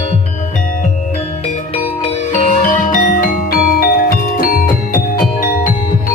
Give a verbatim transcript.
(no speech)